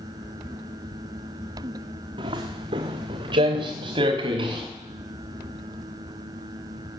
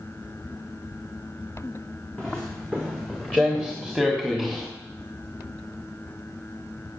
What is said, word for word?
James staircase.